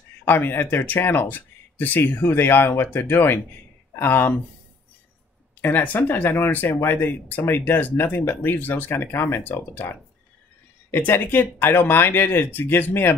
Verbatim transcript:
I mean, at their channels to see who they are and what they're doing. Um, and that, sometimes I don't understand why they somebody does nothing but leaves those kind of comments all the time. It's etiquette. I don't mind it. It gives me a